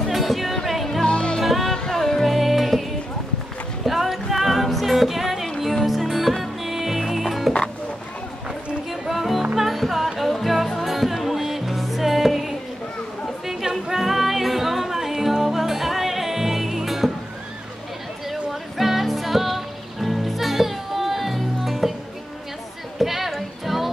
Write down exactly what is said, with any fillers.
Since you rain on my parade, all the cops are getting using my name. I think you broke my heart, oh girl, for goodness sake. You think I'm crying, oh my, oh well I ain't. And I didn't want to write a song, 'cause I didn't want anyone thinking I still care, I don't.